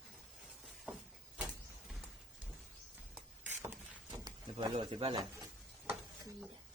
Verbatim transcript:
เดี๋ยวเปิดโหลดสิบ้านแหละ